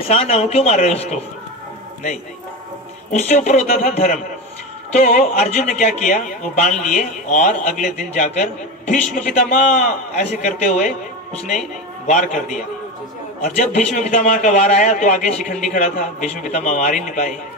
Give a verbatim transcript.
इंसान ना हो, क्यों मार रहे हैं उसको? नहीं, उससे ऊपर होता था धर्म। तो अर्जुन ने क्या किया, वो बाण लिए और अगले दिन जाकर भीष्म पितामह ऐसे करते हुए उसने वार कर दिया। और जब भीष्म पितामह का वार आया तो आगे शिखंडी खड़ा था, भीष्म पितामह मार ही नहीं पाए।